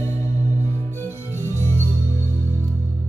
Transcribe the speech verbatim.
(no speech)